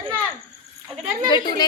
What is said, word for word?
गट्टू ने